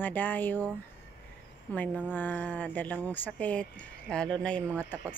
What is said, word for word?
mga dayo, may mga dalang sakit, lalo na yung mga takot